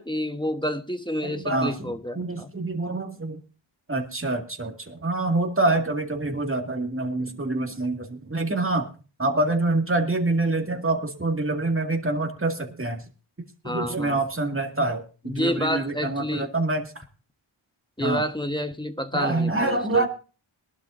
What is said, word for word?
ये वो गलती से मेरे से हाँ क्लिक हो गया था। अच्छा अच्छा अच्छा, हाँ होता है, कभी कभी हो जाता है, लेकिन हम उसको रिवर्स नहीं कर सकते। लेकिन हाँ, आप अगर जो इंट्राडे भी ले लेते हैं तो आप उसको डिलीवरी में भी कन्वर्ट कर सकते हैं, हाँ उसमें हाँ, ऑप्शन रहता है, ये डिलीवरी में बात भी कन्वर्ट हो एक्चुअली, जाता है। मैं ये हाँ, बात मुझे एक्चुअली पता नहीं थी वैसे।